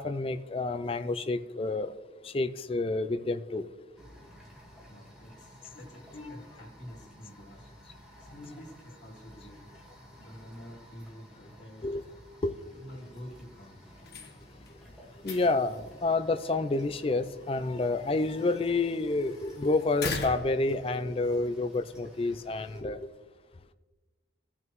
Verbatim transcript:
often make uh, mango shake uh, shakes uh, with them too. Uh, yes, it's such a quick and convenient skill to learn. Smoothies can also be great. Banana, kiwi, carrot, my go-to combo. Yeah, uh, that sound delicious, and uh, I usually uh, go for strawberry and uh, yogurt smoothies and uh,